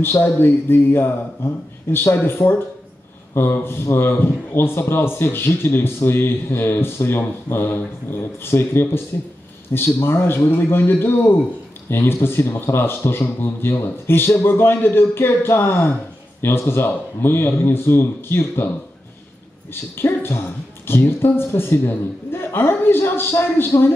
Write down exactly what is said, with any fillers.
Inside the the uh, inside the fort. Он собрал всех жителей в своей в своем в своей крепости. He said, Maharaj, what are we going to do? И они спросили, Махарадж, что же мы будем делать? He said, we're going to do kirtan. И он сказал, мы организуем киртан. He said, kirtan? Киртан? Спросили они. The army's outside is going to